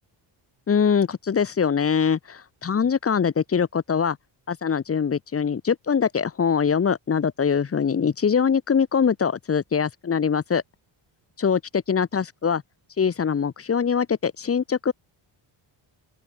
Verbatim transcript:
うーん、コツですよね。短時間でできることは、朝の準備中にじゅっぷんだけ本を読むなどというふうに日常に組み込むと続けやすくなります。長期的なタスクは小さな目標に分けて進捗